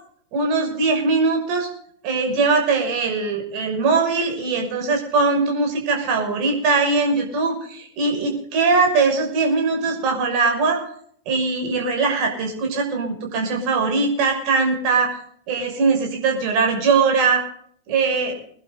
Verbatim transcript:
unos diez minutos, eh, llévate el, el móvil y entonces pon tu música favorita ahí en YouTube y, y quédate esos diez minutos bajo el agua y, y relájate, escucha tu, tu canción favorita, canta, eh, si necesitas llorar, llora. Eh,